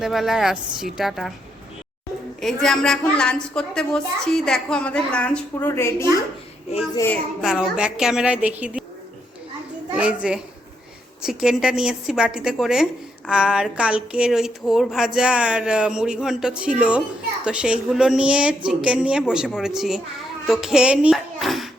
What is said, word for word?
বেলায় আসছি, টাটা। এই যে আমরা এখন লাঞ্চ করতে বসছি, দেখো আমাদের লাঞ্চ পুরো রেডি। এই যে দাঁড়াও ব্যাক ক্যামেরায় দেখিয়ে দিই, এই যে চিকেনটা নিয়ে এসেছি বাটিতে করে, আর কালকের ওই থোর ভাজা আর মুড়ি ঘন্ট ছিল, তো সেইগুলো নিয়ে চিকেন নিয়ে বসে পড়েছি। তো খেয়ে নি,